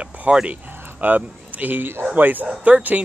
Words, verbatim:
party. Um, he weighs thirteen